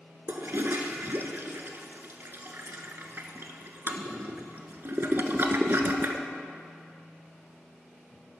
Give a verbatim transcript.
(no speech)